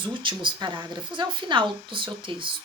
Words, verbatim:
últimos parágrafos, é o final do seu texto.